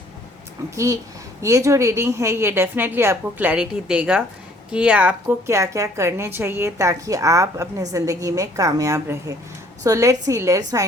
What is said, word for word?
कि ये जो रीडिंग है ये डेफिनेटली आपको क्लैरिटी देगा कि आपको क्या क्या करने चाहिए ताकि आप अपने ज़िंदगी में कामयाब रहे। So let's see let's find